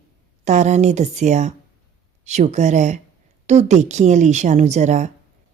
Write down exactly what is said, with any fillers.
ਤਾਰਾ ਨੇ ਦੱਸਿਆ, ਸ਼ੁਕਰ ਹੈ ਤੂੰ ਦੇਖੀ ਅਲੀਸ਼ਾ ਨੂੰ ਜ਼ਰਾ,